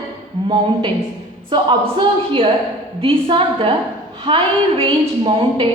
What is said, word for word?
mountains. So observe here, these are the high range mountains